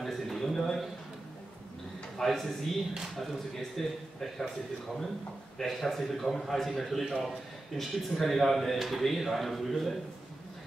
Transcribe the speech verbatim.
Des in Nürnberg. Heiße Sie, also unsere Gäste, recht herzlich willkommen. Recht herzlich willkommen heiße ich natürlich auch den Spitzenkandidaten der L P W, Rainer Brüggerle.